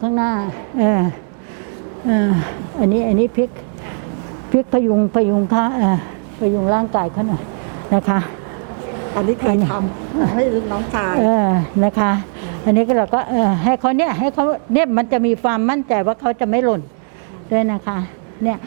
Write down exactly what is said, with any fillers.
ข้างหน้าเออเอออันนี้อันนี้พลิกพลิกพยุงพยุงค่ะเออพยุงร่างกายเขาหน่อยนะคะอันนี้เคยทำให้น้องชายเออนะคะอันนี้ก็เราก็เออให้เขาเนี่ยให้เขาเนี่ยมันจะมีความมั่นใจว่าเขาจะไม่หล่นด้วยนะคะเนี่ย